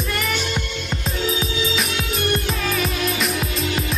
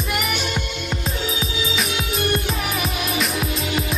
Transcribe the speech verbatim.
(no speech)